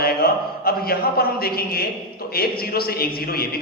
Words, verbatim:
जाएगा। अब यहाँ पर हम देखेंगे तो एक जीरो से एक जीरो ये भी